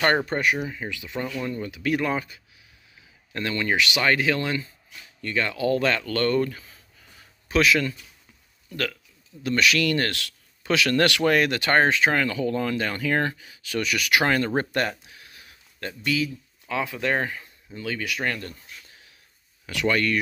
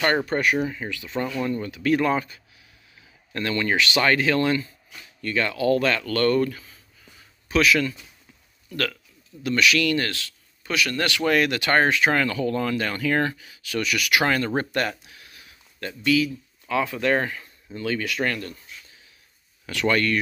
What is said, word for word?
tire pressure. Here's the front one with the bead lock. And then when you're side hilling, you got all that load pushing. The, the machine is pushing this way. The tire's trying to hold on down here. So it's just trying to rip that, that bead off of there and leave you stranded. That's why you